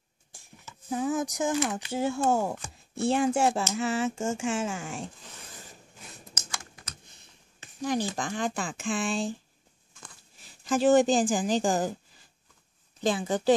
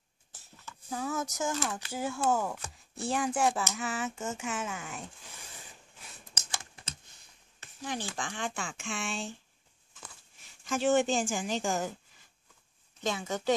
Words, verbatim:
然后车好之后，一样再把它割开来。那你把它打开，它就会变成那个两个对